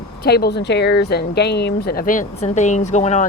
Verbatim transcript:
tables and chairs and games and events and things going on.